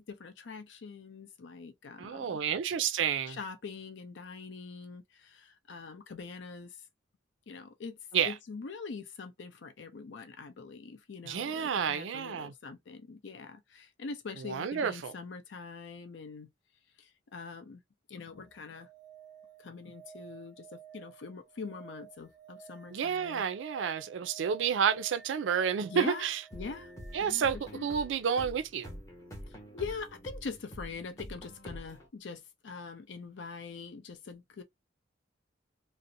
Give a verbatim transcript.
different attractions like um, Oh, interesting. shopping and dining, um, cabanas. You know, it's Yeah. it's really something for everyone, I believe. You know, it Yeah, has a little yeah. something, yeah, and especially with it being Wonderful. summertime and um, you know, we're kind of coming into just a you know few more, few more months of of summertime. Yeah, yeah. s- It'll still be hot in September, and Yeah, yeah, yeah. yeah. So, who, who will be going with you? Yeah, I think just a friend. I think I'm just gonna just um invite just a good